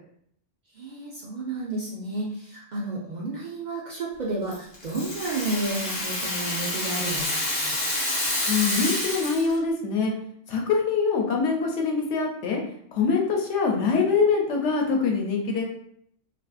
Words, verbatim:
へえ、そうなんですね。あの、オンラインワークショップでは、どんな内容や体験が人気があるんですか？うん、人気の内容ですね。作品を画面越しで見せ合ってコメントし合うライブイベントが特に人気です。